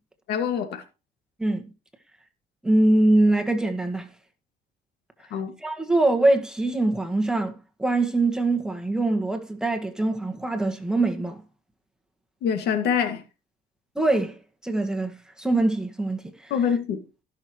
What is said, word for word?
来问我吧。嗯嗯，来个简单的。好，方若为提醒皇上关心甄嬛，用罗子带给甄嬛画的什么眉毛？月山黛，对，这个这个送分题，送分题。没问题。